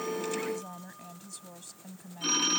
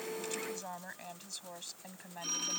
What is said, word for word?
his armor and his horse, and commended them